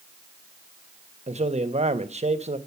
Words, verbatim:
And so the environment shapes and